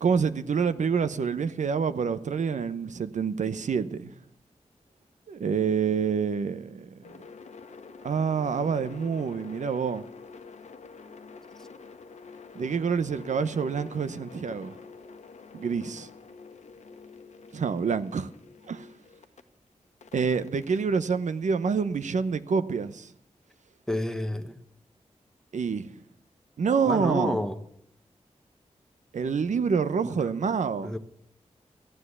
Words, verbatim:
¿Cómo se tituló la película sobre el viaje de ABBA por Australia en el setenta y siete? Eh... Ah, ABBA de Movie, mirá vos. ¿De qué color es el caballo blanco de Santiago? Gris. No, blanco. Eh, ¿De qué libros se han vendido más de un billón de copias? Eh... Y... ¡No! Ah, no. El libro rojo de Mao.